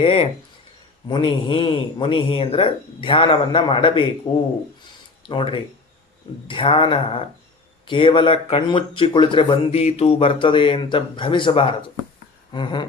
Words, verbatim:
ಮುನಿಹಿ ಮುನಿಹಿ ಅಂದರೆ ಧ್ಯಾನವನ್ನು ಮಾಡಬೇಕು. ನೋಡ್ರಿ, ಧ್ಯಾನ ಕೇವಲ ಕಣ್ಮುಚ್ಚಿ ಕುಳಿತರೆ ಬಂದೀತು ಬರ್ತದೆ ಅಂತ ಭ್ರಮಿಸಬಾರದು. ಹ್ಞೂ